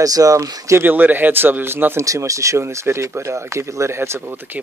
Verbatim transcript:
Guys, um, give you a little heads up. There's nothing too much to show in this video, but uh, I'll give you a little heads up of what the cable